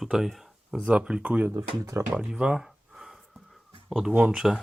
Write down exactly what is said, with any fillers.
Tutaj zaaplikuję do filtra paliwa, odłączę